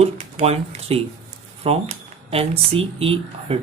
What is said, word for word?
four point three from N C E R T.